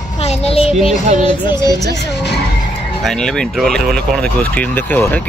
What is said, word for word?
finally भी interval कौन देखो स्क्रीन देखे